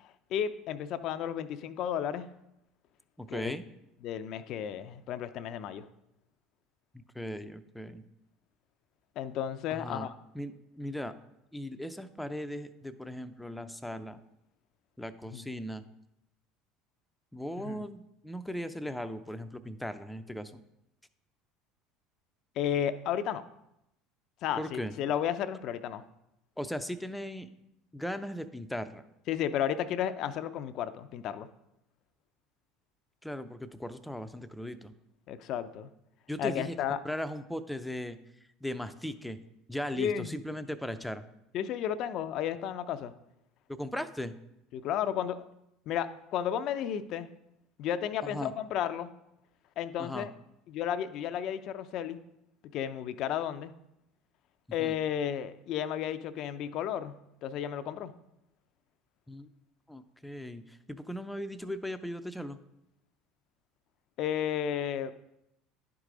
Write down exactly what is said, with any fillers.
Y empiezas pagando los veinticinco dólares Ok, de- del mes que, por ejemplo, este mes de mayo. ok, ok. Entonces, Ajá. ajá, Mi- mira, y esas paredes de, por ejemplo, la sala, la cocina, ujú. vos no querías hacerles algo, por ejemplo, pintarlas en este caso. Eh, ahorita no. O sea, ¿Por sí, sí qué? lo voy a hacer, pero ahorita no. O sea, sí tenéis ganas de pintarla. Sí, sí, pero ahorita quiero hacerlo con mi cuarto, pintarlo. Claro, porque tu cuarto estaba bastante crudito. Exacto. Yo te Aquí dije que está. compraras un pote de, de mastique, ya listo, Sí, simplemente para echar. sí, sí, yo lo tengo. Ahí está en la casa. ¿Lo compraste? Sí, claro, cuando. Mira, cuando vos me dijiste, yo ya tenía pensado Ajá, comprarlo. Entonces, ajá. yo, le había- yo ya le había dicho a Roseli que me ubicara dónde. Ujú. eh, y ella me había dicho que en bicolor. Entonces ella me lo compró. Mm, Ok. ¿Y por qué no me habéis dicho para ir para allá para ayudarte a echarlo? Eh,